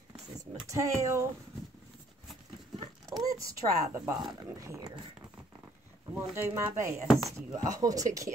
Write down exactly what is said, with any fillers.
This is my tail. Let's try the bottom here. I'm going to do my best, you all, to get